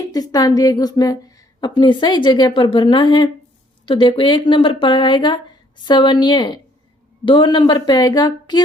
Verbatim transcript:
इस तान दिए गए उसमें अपनी सही जगह पर भरना है। तो देखो एक नंबर पर आएगा सवन्य, दो नंबर पे आएगा किर